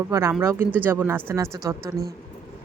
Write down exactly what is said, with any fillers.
তারপর আমরাও কিন্তু যাব নাচতে নাচতে তত্ত্ব নিয়ে।